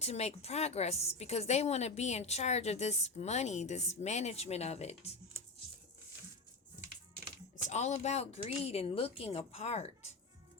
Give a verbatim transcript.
to make progress because they want to be in charge of this money, this management of it. It's all about greed and looking apart.